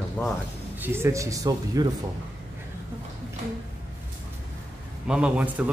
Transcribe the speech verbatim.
A lot. She said she's so beautiful. Mama wants to look